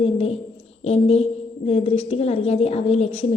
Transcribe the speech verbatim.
എൻ്റെ എൻ്റെ ദൃഷ്ടികൾ അറിയാതെ അവയെ ലക്ഷ്യമിട്ടു.